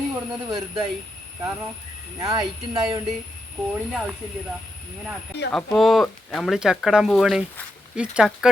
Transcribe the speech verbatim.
കൊടുക്കുന്നത് വെറുതായി. കാരണം ഞാൻ ഹൈറ്റ് ഉണ്ടായതുകൊണ്ട് കോണിൻ്റെ ആവശ്യമില്ലതാ ഇങ്ങനെ. അപ്പോൾ നമ്മൾ ചക്കടാൻ പോവാണ്. ഈ ചക്ക